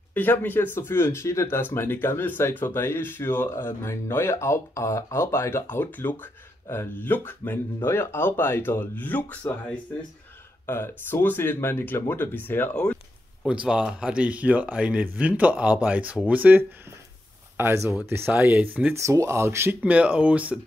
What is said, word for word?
Ich habe mich jetzt dafür entschieden, dass meine Gammelzeit vorbei ist für äh, mein neuer Ar äh, Arbeiter-Outlook äh, Look. Mein neuer Arbeiter-Look, so heißt es. Äh, so sehen meine Klamotten bisher aus. Und zwar hatte ich hier eine Winterarbeitshose. Also das sah jetzt nicht so arg schick mehr aus.